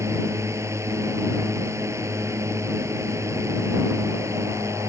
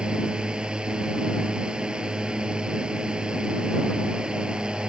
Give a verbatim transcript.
(no speech)